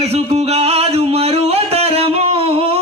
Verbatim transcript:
సుకుగాదు మరువతరము